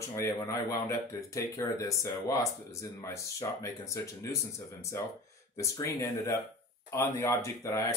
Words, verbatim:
Unfortunately, when I wound up to take care of this uh, wasp that was in my shop making such a nuisance of himself, the screen ended up on the object that I actually